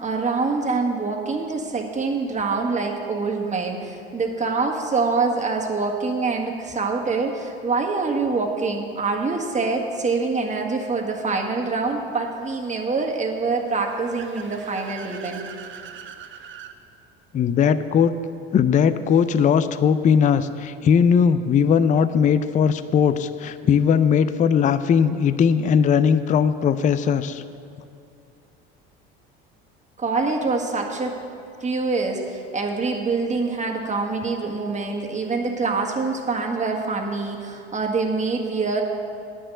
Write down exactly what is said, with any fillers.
uh, rounds and walking the second round like old men. The calf saw us walking and shouted, "Why are you walking? Are you sad, saving energy for the final round?" But we never ever practicing in the final event. That coach, that coach lost hope in us. He knew we were not made for sports. We were made for laughing, eating, and running from professors. College was such a curious. Every building had comedy moments. Even the classroom spans were funny. Uh, they made weird